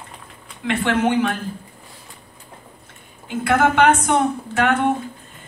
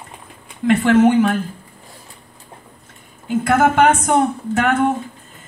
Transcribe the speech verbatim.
me fue muy mal. En cada paso dado